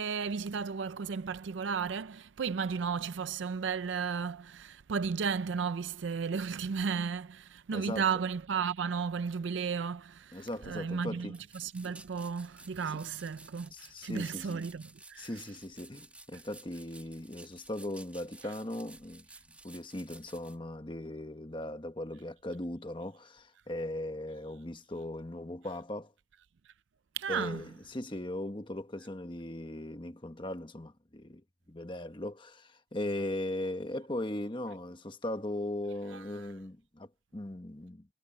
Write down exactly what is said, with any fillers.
hai visitato qualcosa in particolare? Poi immagino ci fosse un bel eh, po' di gente, no? Viste le ultime novità Esatto. con il Papa, no? Con il Giubileo. Esatto, Eh, esatto, immagino che infatti ci fosse un bel po' di sì, caos, ecco, più sì, del sì, sì, solito. sì, sì, sì, sì. Infatti eh, sono stato in Vaticano, eh, curiosito insomma di- da, da quello che è accaduto, no? E ho visto il nuovo Papa. Ah, E sì, sì, ho avuto l'occasione di, di incontrarlo, insomma, di, di vederlo. E, e poi no, sono stato eh, a- mm,